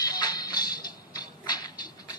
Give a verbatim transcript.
(no speech)